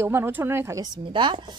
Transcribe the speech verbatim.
오만 오천 원에 가겠습니다.